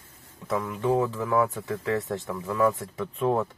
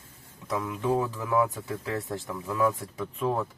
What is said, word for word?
там до дванадцяти тисяч, там дванадцять п'ятсот.